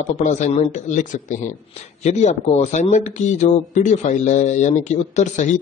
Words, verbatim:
आप अपना असाइनमेंट लिख सकते हैं। यदि आपको असाइनमेंट की जो पीडीएफ फाइल है यानी कि उत्तर सहित